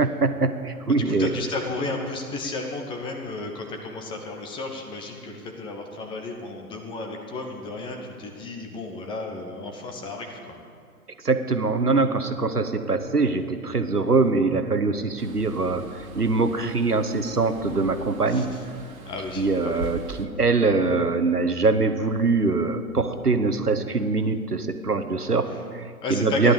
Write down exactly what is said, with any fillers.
Et Oui, du coup, tu as dû c'est savourer un peu spécialement quand même, heu, quand tu as commencé à faire le surf. J'imagine que le fait de l'avoir travaillé pendant deux mois avec toi, mine de rien, tu t'es dit: «Bon voilà, heu, enfin ça arrive quoi». exactement. Non, non, quand ça quand ça s'est passé, j'étais très heureux, mais il a fallu aussi subir, heu, les moqueries incessantes de ma compagne Ah oui, qui, heu, qui elle, heu, n'a jamais voulu, heu, porter ne serait-ce qu'une minute cette planche de surf, ah qui c'est doit ta bien